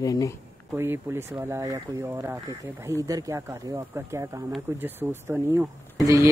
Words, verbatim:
लेने कोई पुलिस वाला या कोई और आके के भाई इधर क्या कर रहे हो, आपका क्या काम है, कोई जासूस तो नहीं हो जी। ये